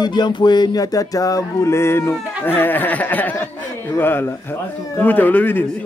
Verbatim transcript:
Diampoe ni atatambuleno. Voilà. Mucha ulewini.